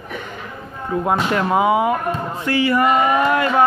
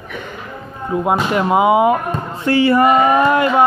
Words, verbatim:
Rùa văn xe máu xì hai